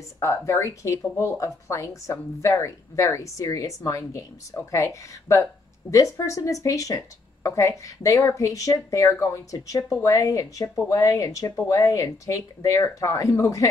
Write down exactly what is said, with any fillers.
is uh, very capable of playing some very, very serious mind games, okay? But this person is patient, okay? They are patient. They are going to chip away and chip away and chip away and take their time, okay?